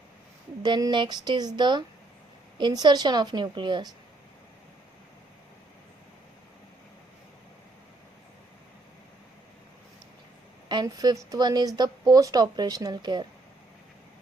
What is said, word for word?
Then next is the insertion of nucleus. And fifth one is the post-operational care.